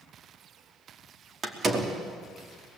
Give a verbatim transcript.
(no speech)